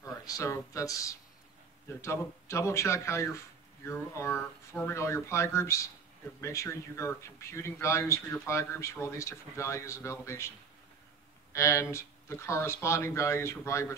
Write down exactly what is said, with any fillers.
All right, so that's, you know, double double check how you're you are forming all your pi groups. You know, make sure you are computing values for your pi groups for all these different values of elevation, and the corresponding values for volumetric